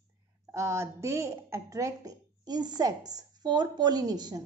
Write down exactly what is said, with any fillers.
Uh, they attract insects for pollination.